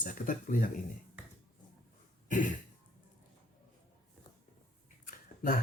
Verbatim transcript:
Nah, kita pilih yang ini. Nah,